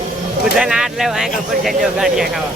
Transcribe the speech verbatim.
બધાને આટ લેવા આગળ પડશે ગાંઠિયા ખાવા.